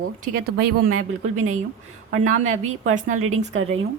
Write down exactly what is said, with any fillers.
ठीक है। तो भाई वो मैं बिल्कुल भी नहीं हूँ और ना मैं अभी पर्सनल रीडिंग्स कर रही हूँ।